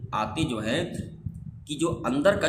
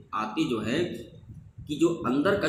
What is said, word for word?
आती जो है कि जो अंदर का